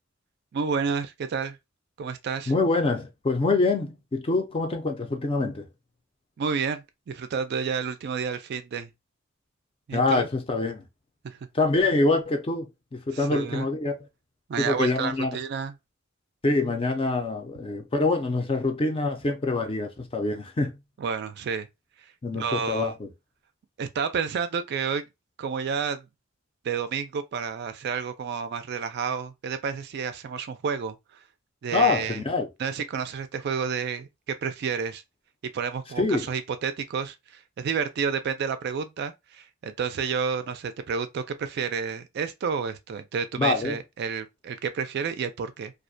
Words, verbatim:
Muy buenas, ¿qué tal? ¿Cómo estás? Muy buenas, pues muy bien. ¿Y tú cómo te encuentras últimamente? Muy bien, disfrutando ya el último día del fin de... ¿Y Ah, tú? eso está bien. También, igual que tú, disfrutando Sí, el último ¿no? día. Sí, Mañana porque ya vuelta a la mañana, rutina. sí, mañana, eh, pero bueno, nuestra rutina siempre varía, eso está bien, Bueno, sí. en nuestro Yo trabajo. estaba pensando que hoy, como ya de domingo, para hacer algo como más relajado, ¿qué te parece si hacemos un juego Ah, de... genial. No sé si conoces este juego de ¿qué prefieres? Y ponemos como casos Sí, hipotéticos. Es divertido, depende de la pregunta. Entonces yo, no sé, te pregunto ¿qué prefieres? ¿Esto o esto? Entonces tú me vale, dices el, el qué prefieres y el por qué.